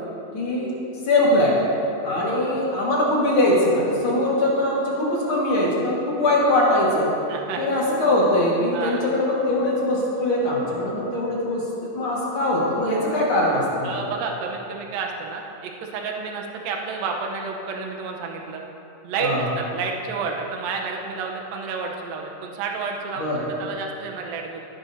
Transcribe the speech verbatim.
की same flat आणि आम्हाला खूप बिल यायचं ना, समोरच्यांना आमचं खूपच कमी यायचं ना, खूप वाईट वाटायचं. आणि असं का होतंय, की हां. त्यांच्याकडे पण तेवढेच वस्तू आहेत, आमच्याकडे पण तेवढेच वस्तू आहेत. मग असं का होतं? मग ह्याचं काय कारण असतं? अ, बघा कमीत कमी काय असतं ना, एक तर सगळ्यात मेन असतं, की आपल्या वापरण्याच्या उपकरणं मी तुम्हाला सांगितलं. लाईट असतात, हां. लाईटचे वॉट. आता माझ्या घरात मी लावलेत पंधरा वॉटचे लावलेत. कोण साठ वॉटचे लावणार, तर बरं. त्याला जास्त येणार लाईट बिल.